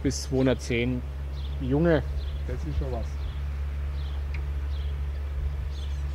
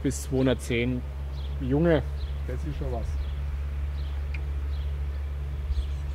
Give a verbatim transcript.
bis zweihundertzehn. Junge, das ist schon was.